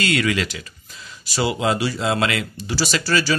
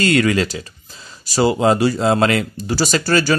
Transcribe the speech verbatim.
Related. So মানে দুটো সেক্টরের জন্য